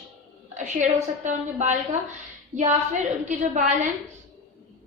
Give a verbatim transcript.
shade हो सकता है उनके बाल का, या फिर उनके जो बाल हैं